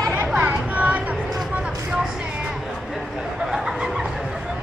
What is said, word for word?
Các bạn ơi, tập siêu tập siêu nè.